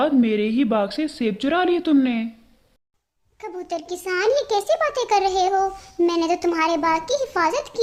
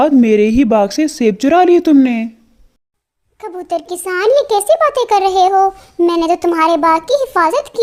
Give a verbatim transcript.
आज मेरे ही बाग से सेब चुरा लिए तुमने। कबूतर किसान, ये कैसी बातें कर रहे हो? मैंने तो तुम्हारे बाग की हिफाजत की।